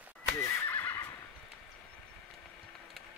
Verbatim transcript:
(no speech)